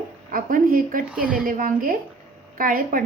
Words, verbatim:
आपण हे कट केलेले वांगे काळे पड